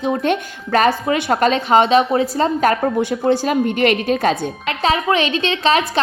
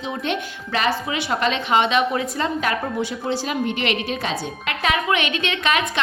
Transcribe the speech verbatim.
উঠে ব্রাশ করে সকালে খাওয়া দাওয়া করেছিলাম, তারপর বসে পড়েছিলাম ভিডিও এডিটের কাজে। আর তারপর এডিটের কাজ